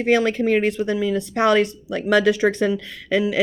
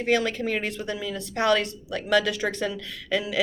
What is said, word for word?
family communities within municipalities like mud districts and and, and